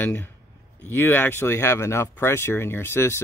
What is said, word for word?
and you actually have enough pressure in your system